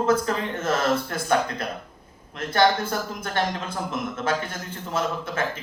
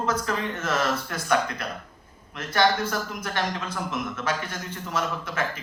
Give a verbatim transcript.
खूपच कमी स्पेस लागते त्याला. म्हणजे चार दिवसात तुमचं टाइम टेबल संपून जातं. बाकीच्या दिवशी तुम्हाला फक्त प्रॅक्टिकल